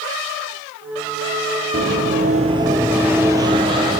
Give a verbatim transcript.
(no speech)